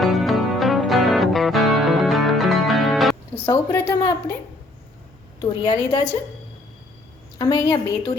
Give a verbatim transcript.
તો સૌપ્રથમ આપણે તુરિયા લીધા છે. અમે અહીંયા બે તુરિયા